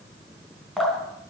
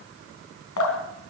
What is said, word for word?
(no speech)